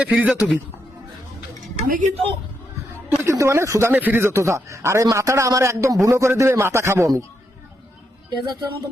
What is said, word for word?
ফিরে তুমি আমি কিন্তু তুই কিন্তু মানে সুদানে ফিরে যেত যা, আর এই মাথাটা আমার একদম বুনো করে দিবে, মাথা খাবো আমি।